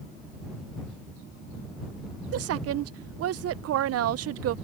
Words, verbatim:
The second was that Coronel should go